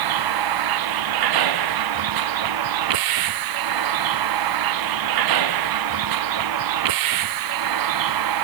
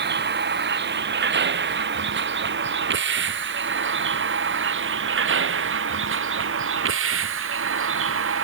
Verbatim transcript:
(no speech)